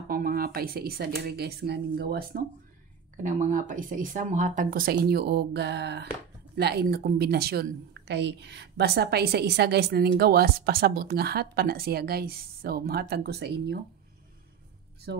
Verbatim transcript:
akong mga paisa-isa dire guys nga ning gawas no. Kanang mga paisa-isa mohatag ko sa inyo og uh, lain nga kombinasyon. Kay basta paisa-isa guys na ning gawas pasabot nga hat pa na siya guys. So mohatag ko sa inyo. So